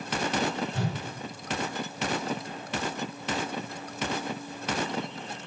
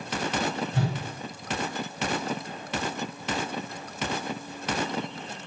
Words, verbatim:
(no speech)